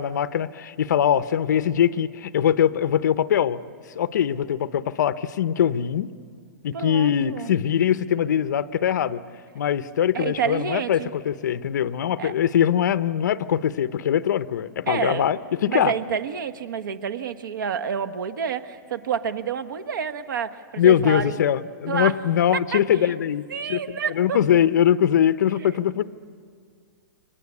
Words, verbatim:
na máquina e falar, ó, oh, você não veio esse dia aqui, eu vou ter, eu vou ter o papel. Ok, eu vou ter o papel para falar que sim, que eu vim, e que, que se virem o sistema deles lá porque tá errado. Mas, teoricamente, é não é pra isso acontecer, entendeu? Não é uma, é. Esse erro não é, não é pra acontecer, porque é eletrônico, é pra é, gravar e ficar. Mas é inteligente, mas é inteligente, é, é uma boa ideia. Tu até me deu uma boa ideia, né? Pra, pra Meu Deus do céu. Não, não, tira essa ideia daí. Sim, tira essa... Eu nunca usei, eu nunca usei. Aquilo só foi tudo por...